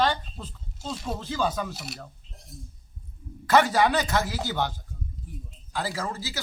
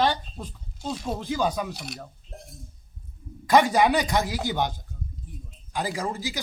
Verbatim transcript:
उस, उसको उसी भाषा में समझाओ। खग जाने खग ही की भाषा। अरे गरुड़ जी के